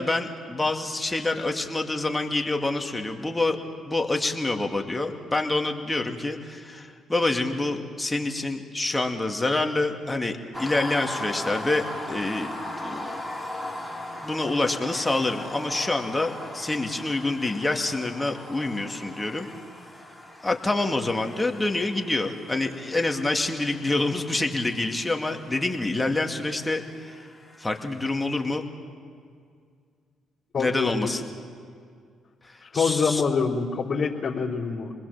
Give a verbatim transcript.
Ben bazı şeyler açılmadığı zaman geliyor bana söylüyor. Bu, bu açılmıyor baba diyor. Ben de ona diyorum ki babacığım bu senin için şu anda zararlı. Hani ilerleyen süreçlerde e, buna ulaşmanı sağlarım. Ama şu anda senin için uygun değil. Yaş sınırına uymuyorsun diyorum. Ha, tamam o zaman diyor. Dönüyor gidiyor. Hani en azından şimdilik diyalogumuz bu şekilde gelişiyor ama dediğim gibi ilerleyen süreçte farklı bir durum olur mu? Çok Neden olmasın? Son zaman durumu, kabul etmeme durumu.